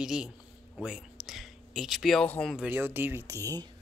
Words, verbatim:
D V D. Wait, H B O Home Video D V D?